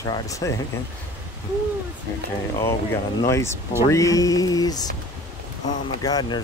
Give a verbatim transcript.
Try to say it again. Ooh, okay, oh, we got a nice breeze. Oh my God, and there's